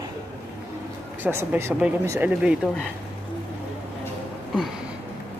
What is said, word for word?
Sasabay-sabay kami sa elevator.